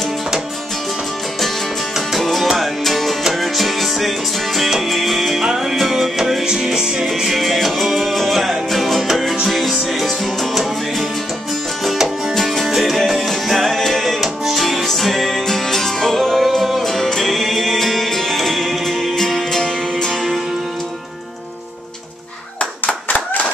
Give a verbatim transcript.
Oh, I know a virgin sings for me. I know a virgin sings for me. Oh, I know a virgin sings for me. Late at night she sings for me.